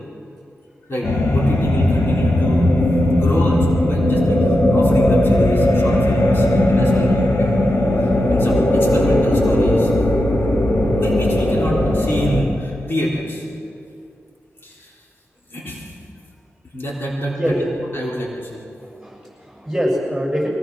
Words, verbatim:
Right, O T T will continue to grow also by just by offering web series, short films in a single content, and some experimental stories which we cannot see in theaters. That, that, that, that Yes, is what I would like to say. yes, uh, definitely.